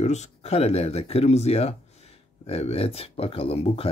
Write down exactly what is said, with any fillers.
Karelerde kırmızıya. Evet, bakalım bu kare